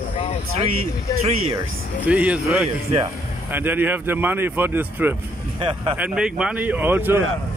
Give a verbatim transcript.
Three, three years. Three years working. Three years, yeah. And then you have the money for this trip. Yeah. And make money also. Yeah.